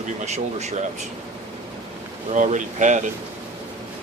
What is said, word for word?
Be my shoulder straps. They're already padded.